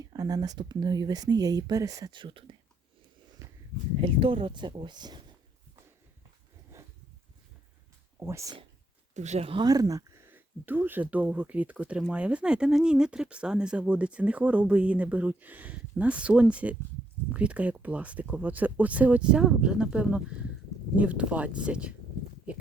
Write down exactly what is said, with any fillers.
А на наступної весни я її пересаджу туди. Ельторо це ось. Ось. Дуже гарна. Дуже довго квітку тримає. Ви знаєте, на ній не трипса не заводиться, ні хвороби її не беруть. На сонці квітка як пластикова. Оце, оце оця вже, напевно, днів двадцять.